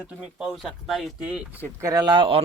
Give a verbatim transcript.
तुम्ही पाहू शकता इथे शेतकऱ्याला